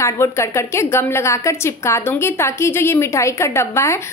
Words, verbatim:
cardboard कर करके गम लगाकर चिपका दूंगी ताकि जो ये मिठाई का डब्बा है